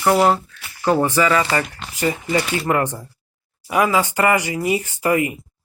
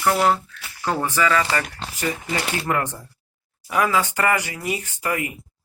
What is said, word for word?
koło, koło zera, tak przy lekkich mrozach. A na straży nich stoi